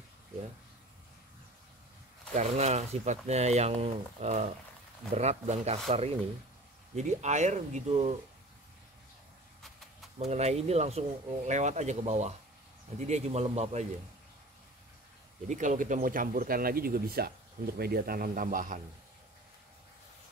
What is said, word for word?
ya, karena sifatnya yang uh, berat dan kasar ini, jadi air begitu mengenai ini langsung lewat aja ke bawah, nanti dia cuma lembab aja. Jadi kalau kita mau campurkan lagi juga bisa untuk media tanam tambahan.